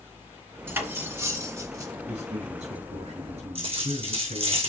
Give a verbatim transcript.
This video has been brought to you through Creative Chaos